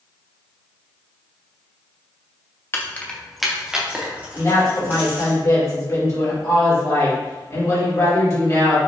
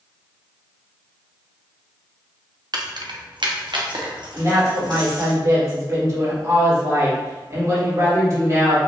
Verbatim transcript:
And that's what my son did, is he's been doing it all his life, and what he'd rather do now